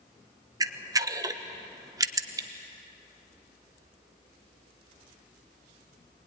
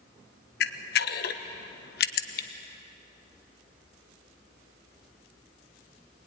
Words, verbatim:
(no speech)